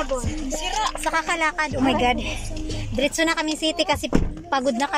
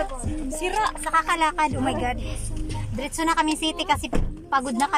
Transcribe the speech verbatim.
Sira sa kakalakad. Oh my God. Diretso na kami city kasi pagod na kami.